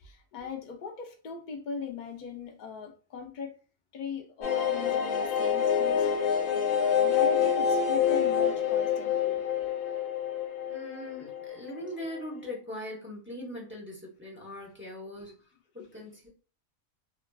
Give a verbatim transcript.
And what if two people imagine uh, contradictory opinions about the same source? Whether they could split their knowledge constantly. Mm, living there would require complete mental discipline, or chaos would consume